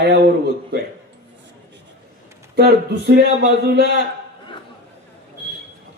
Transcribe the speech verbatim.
पायावर ओततोय, तर दुसऱ्या बाजूला